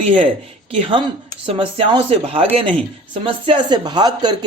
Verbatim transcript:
है कि हम समस्याओं से भागे नहीं, समस्या से भाग करके